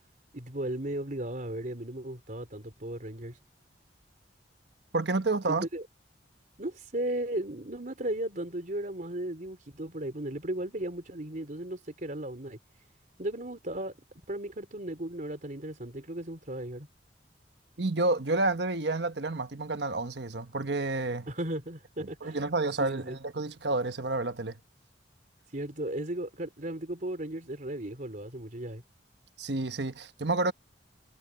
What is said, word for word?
Y tipo, él me obligaba a ver y a mí no me gustaba tanto Power Rangers. ¿Por qué no te gustaba? Siento que, no sé, no me atraía tanto. Yo era más de dibujitos por ahí ponerle, pero igual veía mucho Disney, entonces no sé qué era la onda ahí. Siento que no me gustaba, para mí Cartoon Network no era tan interesante, creo que se mostraba ahí, ¿verdad? Y yo, yo la antes veía en la tele nomás, tipo en Canal once y eso, porque, porque yo no sabía usar el, Sí, el decodificador ese para ver la tele. cierto, ese co- car- realmente con Power Rangers es re viejo, lo hace mucho ya. ¿Eh? Sí, sí, yo me acuerdo